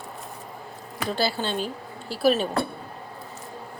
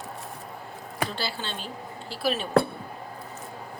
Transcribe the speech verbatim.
ডোটা এখন আমি ই করে নেব।